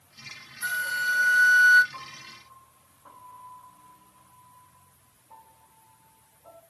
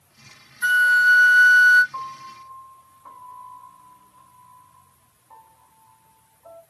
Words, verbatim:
(no speech)